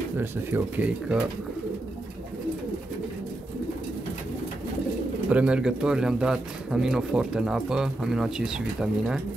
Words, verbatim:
There's să fie ok, că premergător le-am dat aminoforte în apă, aminoacizi și vitamine.